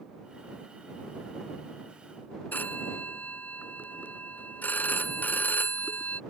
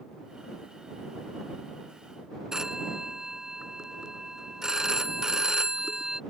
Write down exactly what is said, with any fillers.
(no speech)